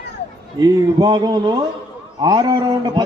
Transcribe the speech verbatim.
ఈ విభాగంలో ఆరో రౌండ్